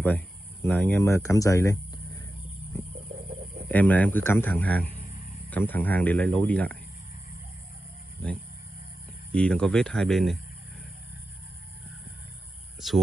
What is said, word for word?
Vậy là anh em cắm dày lên. Em là em cứ cắm thẳng hàng, cắm thẳng hàng để lấy lối đi lại. Đấy. Đi đang có vết hai bên này. Xuống